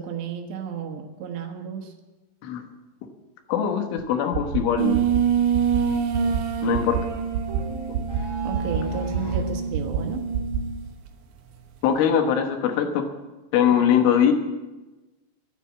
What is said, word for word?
con ella o con ambos? ¿Cómo gustes con ambos? Igual no importa. Ok, entonces yo te escribo, ¿bueno? Ok, me parece perfecto. Ten un lindo día.